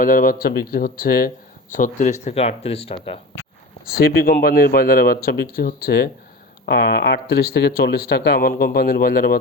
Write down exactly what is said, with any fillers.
Broiler বাচ্চা বিক্রি হচ্ছে ছত্রিশ থেকে আটত্রিশ টাকা। সিপি কোম্পানির ব্রয়লারের বাচ্চা বিক্রি হচ্ছে আটত্রিশ থেকে চল্লিশ টাকা। আমান কোম্পানির ব্রয়লারের